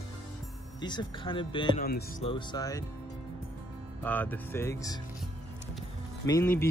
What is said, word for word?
These have kind of been on the slow side, uh, the figs, mainly